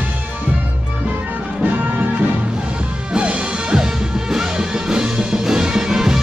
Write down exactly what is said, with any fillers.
(no speech)